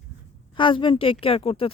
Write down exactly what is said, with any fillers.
husband take care করতে